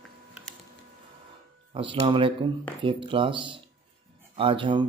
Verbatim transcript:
अस्सलाम वालेकुम fifth class. आज हम